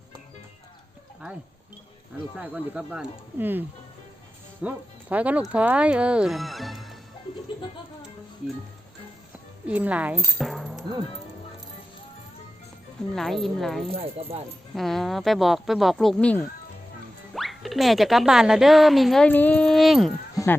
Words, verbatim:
ไปลูกชายก่อนจะกลับบ้านอืมถอยก็ลูกถอยเอออิ่มอิ่มหลายอิ่มหลายอิ่มหลายเออไปบอกไปบอกลูกมิ่งแม่จะกลับบ้านแล้วเด้อมิ่งเอ้ยมิ่งนั่น